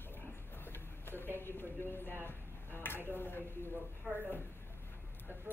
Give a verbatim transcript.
So thank you for doing that. Uh, I don't know if you were part of the